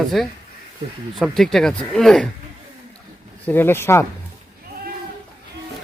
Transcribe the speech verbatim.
আছে, সব ঠিকঠাক আছে। সিরিয়ালের সাত।